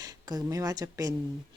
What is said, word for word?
คือไม่ว่าจะเป็น